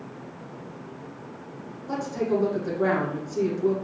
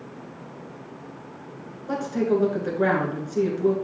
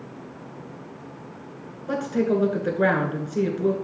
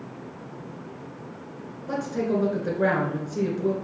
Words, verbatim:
Let's take a look at the ground and see if we'll